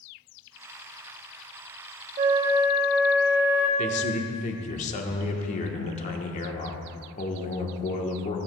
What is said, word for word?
A suited figure suddenly appeared in the tiny airlock, holding a coil of rope.